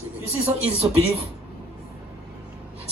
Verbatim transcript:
You see, so easy to believe.